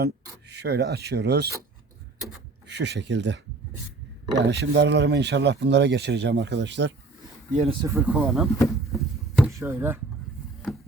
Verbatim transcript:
Şöyle açıyoruz. Şu şekilde. Yani şimdi arılarımı inşallah bunlara geçireceğim arkadaşlar. Yeni sıfır kovanım. Şöyle